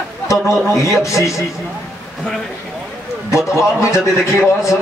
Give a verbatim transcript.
तो नो ये अब सी बुधवार भी जल्दी देखिए